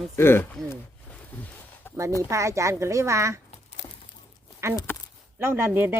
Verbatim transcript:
เออบัดนี้พระอาจารย์ก็เลยว่าอันเราดันเรียนได้